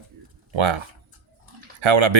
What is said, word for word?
Wow. How would I be?